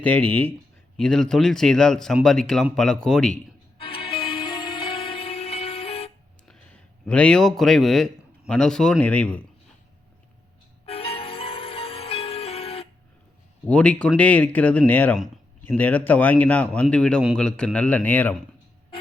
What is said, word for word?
தேடி இதில் தொழில் செய்தால் சம்பாதிக்கலாம் பல கோடி. விலையோ குறைவு, மனசோ நிறைவு. ஓடிக்கொண்டே இருக்கிறது நேரம். இந்த இடத்த வாங்கினா வந்துவிடும் உங்களுக்கு நல்ல நேரம்.